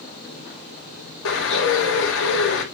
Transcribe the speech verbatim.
(no speech)